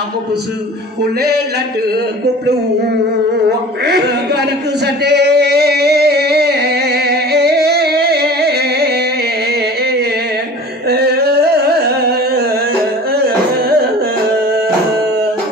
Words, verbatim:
Aku pusu kule lade koplu garak sate